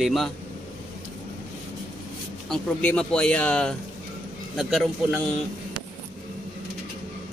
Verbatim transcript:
Problema. Ang problema po ay uh, nagkaroon po ng